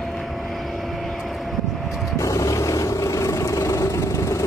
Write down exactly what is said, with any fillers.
(no speech)